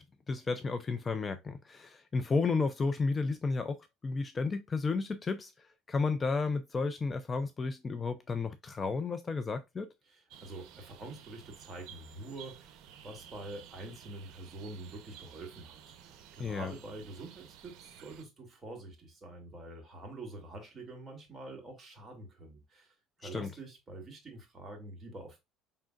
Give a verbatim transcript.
Das werde ich mir auf jeden Fall merken. In Foren und auf Social Media liest man ja auch irgendwie ständig persönliche Tipps. Kann man da mit solchen Erfahrungsberichten überhaupt dann noch trauen, was da gesagt wird? Also Erfahrungsberichte zeigen nur, was bei einzelnen Personen wirklich geholfen hat. Gerade Ja. bei Gesundheitstipps solltest du vorsichtig sein, weil harmlose Ratschläge manchmal auch schaden können. Verlass Stimmt. dich bei wichtigen Fragen lieber auf